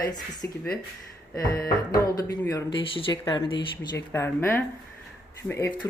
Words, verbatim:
Eskisi gibi. Ee, ne oldu bilmiyorum. Değişecekler mi, değişmeyecekler mi? Şimdi ev turu